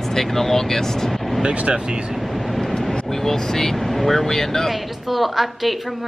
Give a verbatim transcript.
It's taking the longest. Big stuff's easy. We will see where we end up. Okay, just a little update from